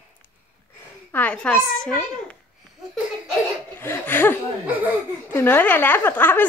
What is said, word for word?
Ej, far selv. Det er noget, jeg har lært fra Drammens